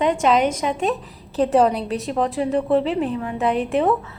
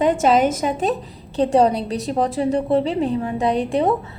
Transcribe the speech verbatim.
তাই চায়ের সাথে খেতে অনেক বেশি পছন্দ করবে, মেহমানদারিতেও